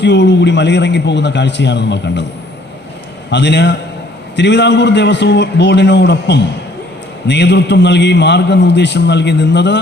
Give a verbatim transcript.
ോടുകൂടി മലയിറങ്ങിപ്പോകുന്ന കാഴ്ചയാണ് നമ്മൾ കണ്ടത്. അതിന് തിരുവിതാംകൂർ ദേവസ്വം ബോർഡിനോടൊപ്പം നേതൃത്വം നൽകി മാർഗനിർദ്ദേശം നൽകി നിന്നത്